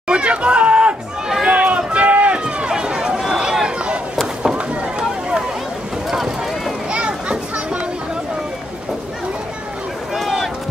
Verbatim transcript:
Put your box! Go, bitch!